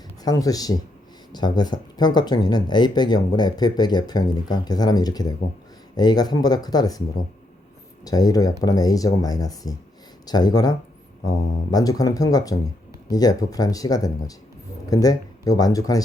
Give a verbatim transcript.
상수씨. 자, 그 평값정리는 A 빼기 영분의 에프 빼기 에프영이니까 계산하면 이렇게 되고, A가 삼보다 크다 그랬으므로, 자, A로 약분하면 A제곱 마이너스 이. 자, 이거랑 어, 만족하는 평값정리, 이게 F'C가 되는 거지. 근데 이거 만족하는